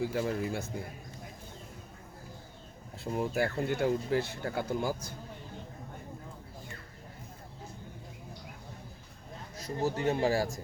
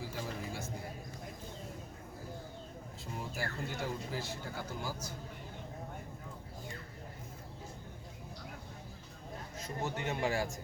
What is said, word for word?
গ্রামের রুই মাছ নিয়ে। সম্ভবত এখন যেটা উঠবে সেটা কাতল মাছ। শুভ দুই নম্বরে আছে।